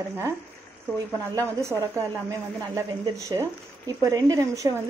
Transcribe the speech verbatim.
பாருங்க. ஸோ இப்போ நல்லா வந்து சொரக்காய் எல்லாமே வந்து நல்லா வெந்துடுச்சு. இப்போ ரெண்டு நிமிஷம் வந்து